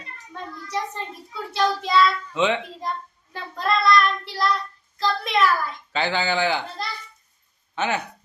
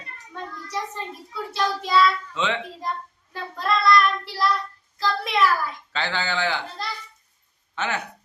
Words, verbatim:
मम्मीच्या संगीत खुर्च्या होत्या. होय. तिला नंबर आला आणि तिला कप मिळालाय. काय सांगायला? हा ना.